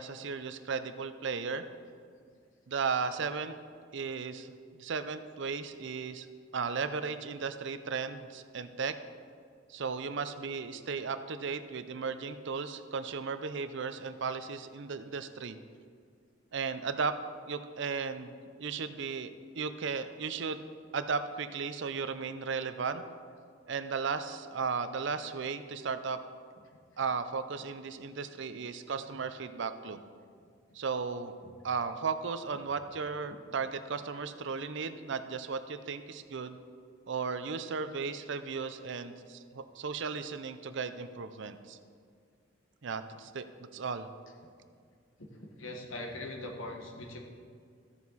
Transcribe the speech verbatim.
a serious credible player. The seventh is seventh ways is uh, leverage industry trends and tech. So you must be stay up to date with emerging tools, consumer behaviors, and policies in the industry, and adapt. You and you should be you can you should adapt quickly so you remain relevant. And the last uh, the last way to start up uh, focus in this industry is customer feedback loop. So uh, focus on what your target customers truly need, not just what you think is good, or use surveys, reviews, and social listening to guide improvements. Yeah, that's, the, that's all. Yes, I agree with the points which you